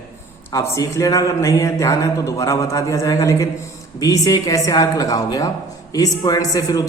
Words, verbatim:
आप सीख लेना, अगर नहीं है ध्यान है तो दोबारा बता दिया जाएगा। लेकिन बी से एक ऐसे आर्क लगाओगे आप, इस पॉइंट से फिर